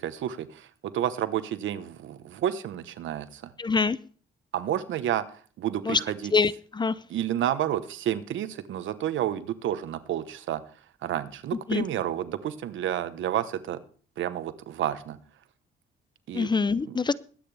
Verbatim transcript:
Сказать: "Слушай, вот у вас рабочий день в в восемь начинается, Мгм. а можно я буду Может, в приходить девять. Ага. или наоборот в семь тридцать, но зато я уйду тоже на полчаса раньше?" Ну, к Мгм. примеру, вот, допустим, для для вас это прямо вот важно. И Мгм. Ну, вот